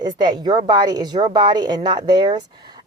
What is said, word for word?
is that your body is your body and not theirs.